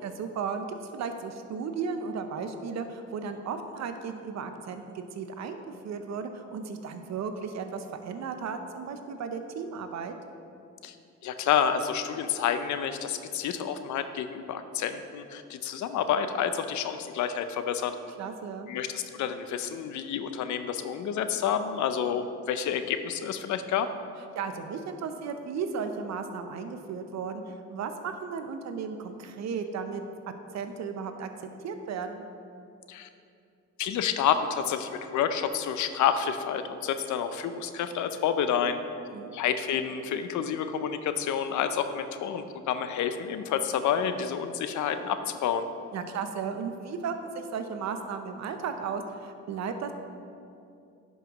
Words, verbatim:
Ja, super. Und gibt es vielleicht so Studien oder Beispiele, wo dann Offenheit gegenüber Akzenten gezielt eingeführt wurde und sich dann wirklich etwas verändert hat, zum Beispiel bei der Teamarbeit? Ja klar, also Studien zeigen nämlich, dass gezielte Offenheit gegenüber Akzenten die Zusammenarbeit als auch die Chancengleichheit verbessert. Klasse. Möchtest du da denn wissen, wie Unternehmen das umgesetzt haben? Also welche Ergebnisse es vielleicht gab? Ja, also mich interessiert, wie solche Maßnahmen eingeführt wurden. Was machen denn Unternehmen konkret, damit Akzente überhaupt akzeptiert werden? Viele starten tatsächlich mit Workshops zur Sprachvielfalt und setzen dann auch Führungskräfte als Vorbilder ein. Leitfäden für inklusive Kommunikation als auch Mentorenprogramme helfen ebenfalls dabei, diese Unsicherheiten abzubauen. Ja, klasse. Und wie wirken sich solche Maßnahmen im Alltag aus? Bleibt das